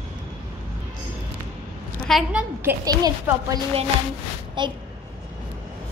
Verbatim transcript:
I'm not getting it properly when I'm like